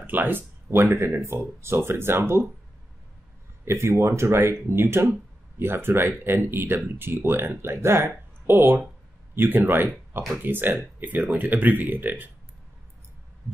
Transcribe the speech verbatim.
applies one determinant form. So for example, if you want to write Newton, you have to write N E W T O N like that, or you can write uppercase N if you're going to abbreviate it.